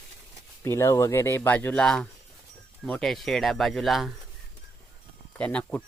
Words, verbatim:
पिलं वगैरे बाजूला, मोठ्या शेळ्या बाजूला, त्यांना कुट